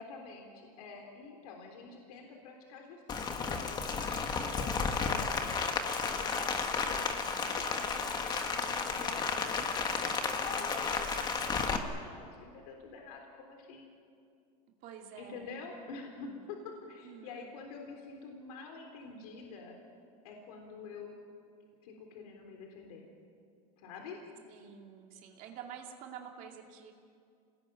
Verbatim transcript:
Exatamente. É, então, a gente tenta praticar justamente para evitar nossa, mas deu tudo errado, como assim? Pois é. Entendeu? E aí quando eu me sinto mal entendida, é quando eu fico querendo me defender, sabe? Sim, sim. Ainda mais quando é uma coisa que